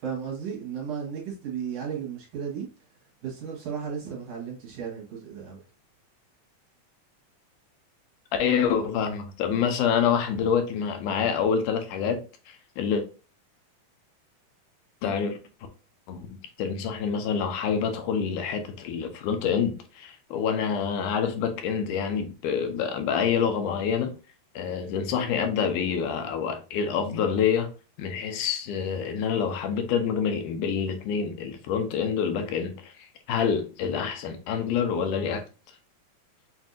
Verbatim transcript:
فاهم قصدي؟ انما النكست بيعالج المشكله دي، بس انا بصراحه لسه ما اتعلمتش يعني الجزء ده قوي. ايوه فاهمك. طب مثلا انا واحد دلوقتي مع- معايا اول ثلاث حاجات اللي تعرف، تنصحني مثلا لو حابب ادخل حتة الفرونت اند وانا عارف باك اند يعني ب... ب... بأي لغة معينة، آه، تنصحني ابدأ بايه بقى، او ايه الافضل ليا من حيث آه، ان انا لو حبيت ادمج بين بين الاتنين الفرونت اند والباك اند، هل الاحسن انجلر ولا رياكت؟